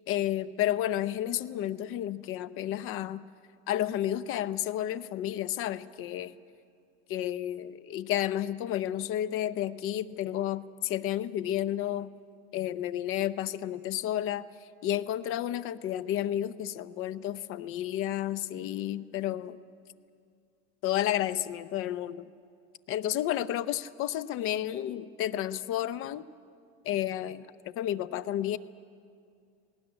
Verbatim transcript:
Eh, pero bueno, es en esos momentos en los que apelas a, a los amigos que además se vuelven familia, ¿sabes? Que, que, y que además como yo no soy de, de aquí, tengo siete años viviendo, eh, me vine básicamente sola y he encontrado una cantidad de amigos que se han vuelto familia, sí, pero todo el agradecimiento del mundo. Entonces, bueno, creo que esas cosas también te transforman. Eh, creo que a mi papá también.